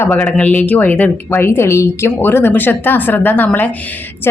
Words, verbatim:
അപകടങ്ങളിലേക്ക് വഴി വഴി തെളിയിക്കും. ഒരു നിമിഷത്തെ അശ്രദ്ധ നമ്മളെ